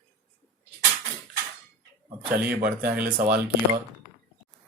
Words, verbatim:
अब चलिए बढ़ते हैं अगले सवाल की ओर।